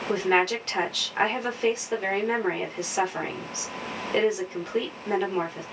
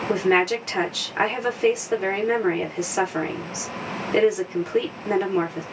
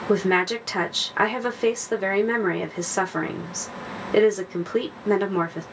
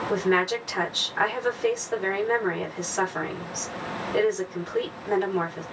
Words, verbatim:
With magic touch, I have effaced the very memory of his sufferings. It is a complete metamorphosis.